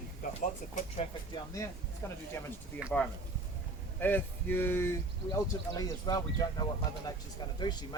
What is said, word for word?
You've got lots of foot traffic down there. It's going to do damage to the environment. If you, we ultimately as well, we don't know what Mother Nature's going to do. She may